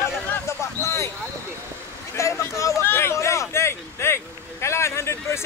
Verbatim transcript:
Hindi tayo makahawak ng bola. Ding, ding, ding. Kailangan one hundred percent.